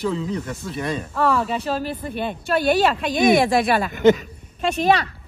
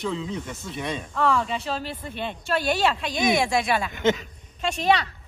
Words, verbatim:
小玉米才十片呀！哦，给小玉米十片，叫爷爷，看爷爷也在这了，看谁呀？